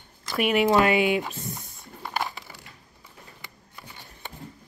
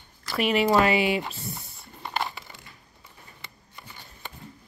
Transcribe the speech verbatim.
cleaning wipes,